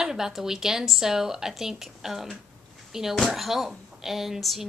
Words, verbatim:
About the weekend, so I think um, you know, we're at home, and you know